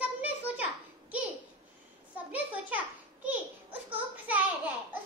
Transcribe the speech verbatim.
सबने सोचा कि सबने सोचा कि उसको फंसाया जाए।